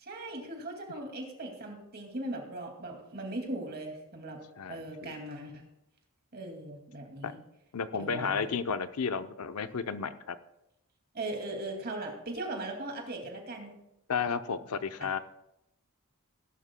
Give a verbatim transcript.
ใช่คือเขาจะมา expect something ที่มันแบบรอแบบมันไม่ถูกเลยสำหรับใช่เออพี่การมาเออแบบนี้เดี๋ยวผมไปหาอะไรกินก่อนนะพี่เราเราไว้คุยกันใหม่ครับเออเออเออคราวหลังไปเที่ยวกลับมาแล้วก็อัปเดตกันแล้วกันได้ครับผมสวัสดีครัค่ะบ